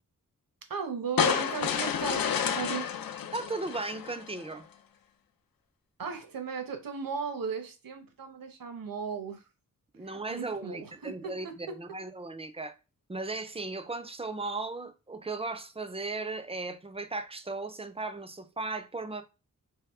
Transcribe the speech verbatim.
Alô, está tudo bem contigo? Ai, também eu estou mole, este tempo está-me a deixar mole. Não és a única, tenho a dizer, não és a única. Mas é assim, eu quando estou mole, o que eu gosto de fazer é aproveitar que estou, sentar-me no sofá e pôr-me